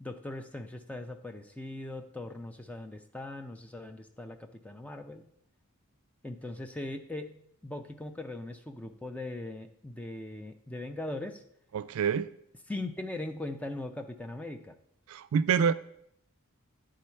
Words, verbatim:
Doctor Strange está desaparecido, Thor no se sabe dónde está, no se sabe dónde está la Capitana Marvel. Entonces, eh, eh, Bucky como que reúne su grupo de, de, de Vengadores Ok. sin tener en cuenta el nuevo Capitán América. Uy, pero